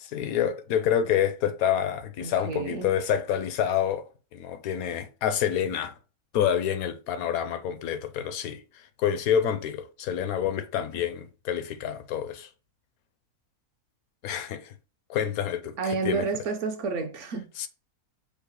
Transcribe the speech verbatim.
Sí, yo, yo creo que esto estaba quizás un poquito Ok. desactualizado y no tiene a Selena todavía en el panorama completo, pero sí, coincido contigo. Selena Gómez también calificaba todo eso. Cuéntame tú, ¿qué Habían dos tienes? respuestas correctas.